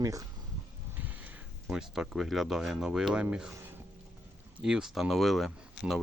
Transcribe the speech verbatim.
леміг. Ось так виглядає новий леміг. І встановили новий